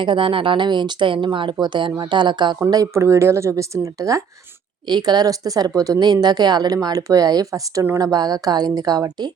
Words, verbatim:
కదా అని అలానే వేయించితే అవన్నీ మాడిపోతాయి అనమాట. అలా కాకుండా ఇప్పుడు వీడియోలో చూపిస్తున్నట్టుగా ఈ కలర్ వస్తే సరిపోతుంది. ఇందాక ఆల్రెడీ మాడిపోయాయి ఫస్ట్ నూనె బాగా కాగింది కాబట్టి.